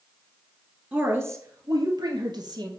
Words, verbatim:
Horace, will you bring her to see